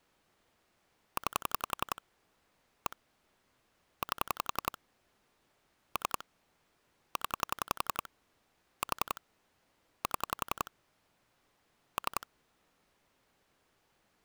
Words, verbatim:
(no speech)